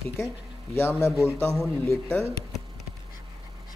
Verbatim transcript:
ठीक है, या मैं बोलता हूँ लिटिल